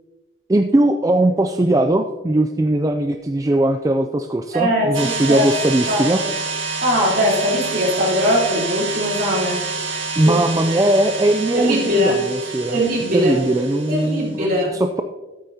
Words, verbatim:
In più ho un po' studiato gli ultimi esami che ti dicevo anche la volta scorsa, mi Eh, sono sì, studiato certo, statistica. infatti. Ah, beh, statistica è stato tra l'altro il mio ultimo esame. Mamma mia, è, è il mio ultimo esame, Terribile, considera. terribile, Terribile, non, non terribile. so.